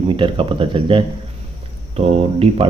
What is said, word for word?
Metre का पता चल जाए। तो डी पार्ट